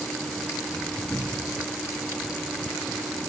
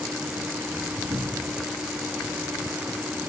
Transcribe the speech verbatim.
(no speech)